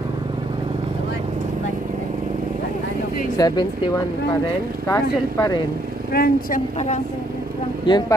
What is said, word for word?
seventy-one pa rin? Castle pa rin? Branch ang parang. Yun pa.